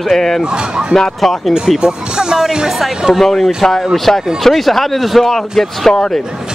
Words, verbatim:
and not talking to people. Promoting recycling. Promoting recycling. Teresa, how did this all get started?